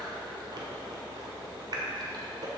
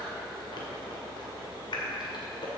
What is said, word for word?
(no speech)